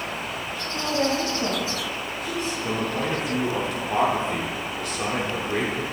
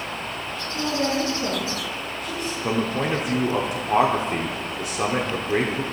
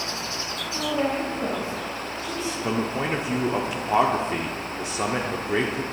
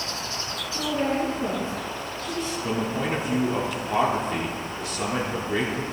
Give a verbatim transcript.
From the point of view of topography, the summit of Great